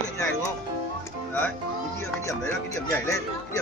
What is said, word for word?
Nhảy đúng không? Đấy, cái kia cái điểm đấy là cái điểm nhảy lên. Cái điểm